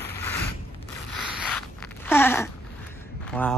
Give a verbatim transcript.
Wow.